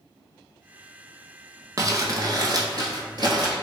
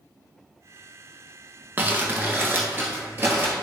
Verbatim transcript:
(no speech)